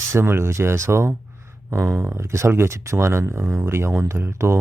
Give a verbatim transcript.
말씀을 의지해서 어, 이렇게 설교에 집중하는 어, 우리 영혼들, 또